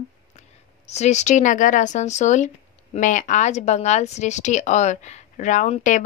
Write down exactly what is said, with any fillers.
सृष्टि नगर आसनसोल में आज बंगाल सृष्टि और राउंड टेबल